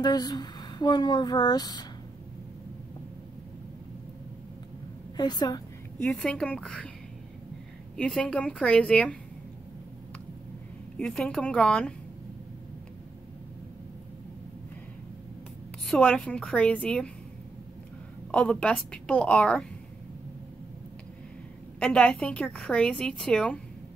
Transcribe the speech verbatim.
There's one more verse. Okay, so you think I'm cr you think I'm crazy. You think I'm gone. So what if I'm crazy? All the best people are. And I think you're crazy too.